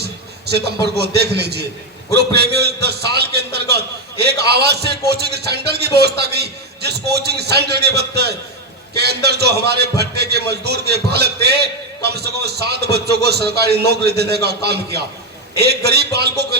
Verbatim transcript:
सितंबर को देख लीजिए। ग्रुप प्रेमियों, दस साल के अंतर्गत एक आवासीय कोचिंग सेंटर की व्यवस्था की, जिस कोचिंग सेंटर के के अंदर जो हमारे भट्टे के मजदूर के बालक थे, कम से कम सात बच्चों को सरकारी नौकरी देने का काम किया। एक गरीब बालकों के